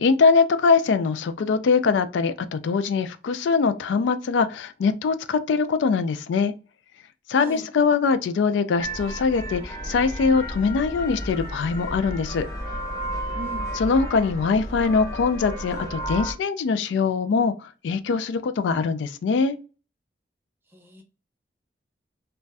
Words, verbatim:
インターネット回線の速度低下だったり、あと同時に複数の端末がネットを使っていることなんですね。サービスはい。側が自動で画質を下げて再生を止めないようにしている場合もあるんです。うん。その他に Wi-Fi の混雑やあと電子レンジの使用も影響することがあるんですね。へえ。